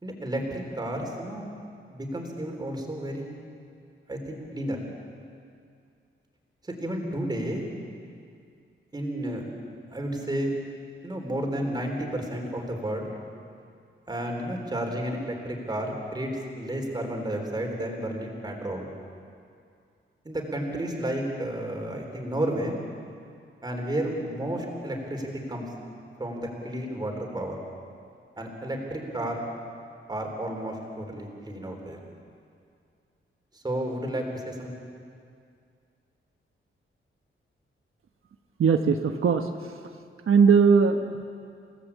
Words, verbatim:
And electric cars, you know, becomes even also very, I think, cleaner. So even today, in uh, I would say, you know, more than ninety percent of the world, and you know, charging an electric car creates less carbon dioxide than burning petrol. In the countries like uh, I think Norway, and where most electricity comes from the clean water power, and electric car are almost totally clean out there. So would you like to say something? Yes, yes, of course. And uh,